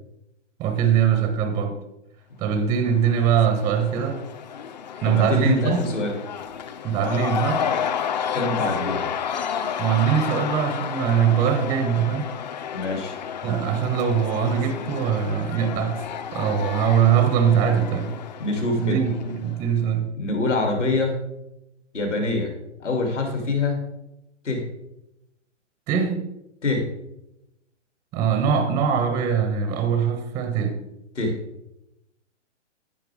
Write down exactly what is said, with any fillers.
واكيد ليها مشاكل برضه. طب اديني اديني بقى سؤال كده. احنا متعادلين آخر صح؟ سؤال متعادلين صح؟ كده متعادلين. ما اديني سؤال بقى عشان يعني يبقى رايح جاي. ماشي. لا عشان لو انا جبته نبقى او هفضل متعادل تاني. نشوف كده. اديني اديني سؤال. نقول عربية يابانية أول حرف فيها ت. ت ت اه نوع نوع عربية يعني أول حرف فيها ت. ت